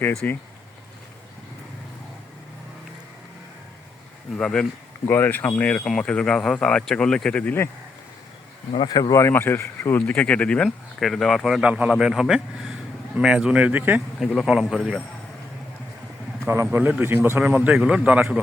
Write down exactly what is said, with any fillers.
পেয়েছি। যাদের ঘরের সামনে এরকম খেজুর গাছ আছে তারা ইচ্ছা করলে কেটে দিলে আপনারা ফেব্রুয়ারি মাসের শুরুর দিকে কেটে দিবেন। কেটে দেওয়ার পরে ডালপালা বের হবে, মে জুনের দিকে এগুলো কলম করে দিবেন। কলম করলে দুই তিন বছরের মধ্যে এগুলোর ধরা শুরু